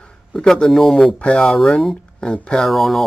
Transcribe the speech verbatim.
We've got the normal power in and power on off